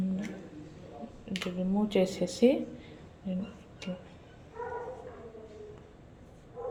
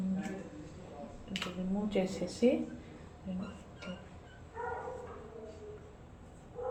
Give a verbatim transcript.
ఇది రిమూవ్ చేసేసి